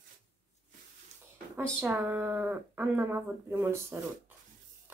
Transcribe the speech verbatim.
Așa am n-am avut primul sărut.